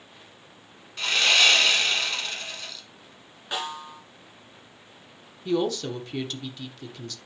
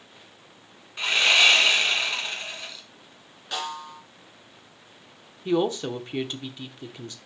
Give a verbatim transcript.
He also appeared to be deeply concerned